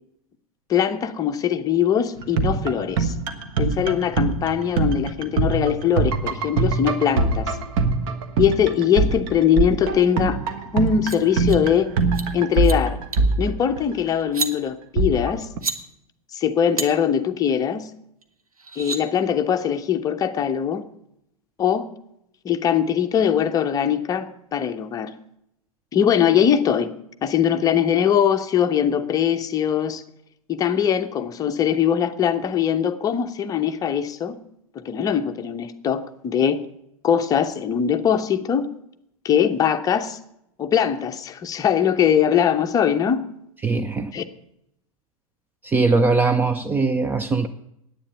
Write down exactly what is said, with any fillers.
plantas como seres vivos y no flores. Pensar en una campaña donde la gente no regale flores, por ejemplo, sino plantas. Y este, y este emprendimiento tenga un servicio de entregar. No importa en qué lado del mundo lo pidas, se puede entregar donde tú quieras, eh, la planta que puedas elegir por catálogo o el canterito de huerta orgánica para el hogar. Y bueno, y ahí estoy, haciendo unos planes de negocios, viendo precios y también, como son seres vivos las plantas, viendo cómo se maneja eso, porque no es lo mismo tener un stock de cosas en un depósito que vacas o plantas. O sea, es lo que hablábamos hoy, ¿no? Sí, sí, es lo que hablábamos eh, hace un